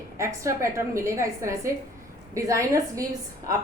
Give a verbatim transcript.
Extra pattern मिलेगा इस तरह से। डिजाइनर स्लीव्स आप